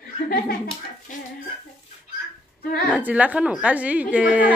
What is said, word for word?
Nó chỉ là khăn nóng cá gì chứ.